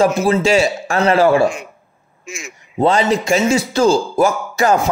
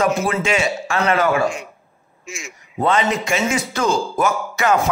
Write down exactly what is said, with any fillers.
తప్పుకుంటే అన్నాడు ఒకడు. వాడిని ఖండిస్తూ ఒక్క